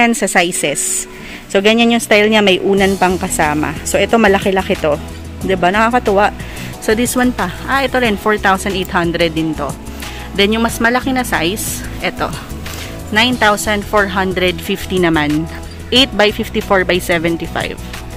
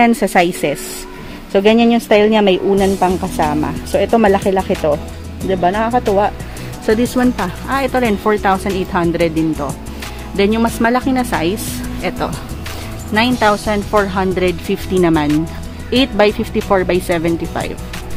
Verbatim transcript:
sa sizes. So, ganyan yung style niya. May unan pang kasama. So, ito malaki-laki to. Diba? Nakakatuwa. So, this one pa. Ah, ito rin. four thousand eight hundred din to. Then, yung mas malaki na size, ito. nine thousand four hundred fifty naman. eight by fifty-four by seventy-five.